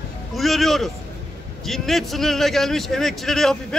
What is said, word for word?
Uyarıyoruz. Cinnet sınırına gelmiş emekçileri hafife